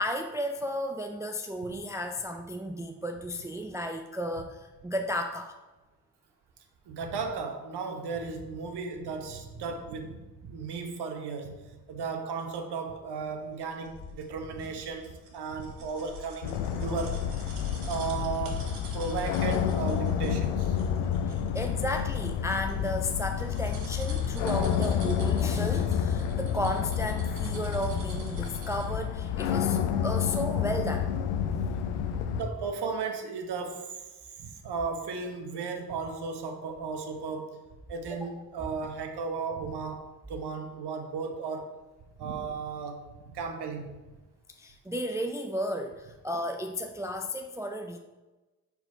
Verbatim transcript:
I prefer when the story has something deeper to say, like uh, Gataka. Gataka. Now there is movie that stuck with me for years. The concept of uh, organic determination and overcoming your uh, provoked uh, limitations. Exactly, and the subtle tension throughout the whole film, the constant fear of being discovered, it was uh, so well done. The performance is the f- uh, film where also super, uh, superb. Ethan uh, Hekawa Uma Tuman were both are uh, compelling. They really were. Uh, it's a classic for a reason.